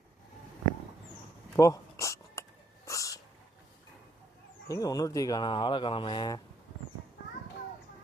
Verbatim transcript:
போ எங்கே ஒன்று காணா ஆளை காணாமே.